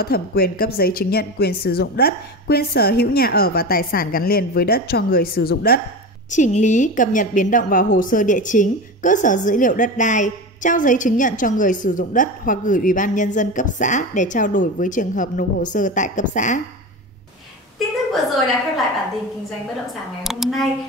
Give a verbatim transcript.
thẩm quyền cấp giấy chứng nhận quyền sử dụng đất, quyền sở hữu nhà ở và tài sản gắn liền với đất cho người sử dụng đất. Chỉnh lý, cập nhật biến động vào hồ sơ địa chính, cơ sở dữ liệu đất đai, trao giấy chứng nhận cho người sử dụng đất hoặc gửi Ủy ban Nhân dân cấp xã để trao đổi với trường hợp nộp hồ sơ tại cấp xã. Tin tức vừa rồi đã khép lại bản tin kinh doanh bất động sản ngày hôm nay.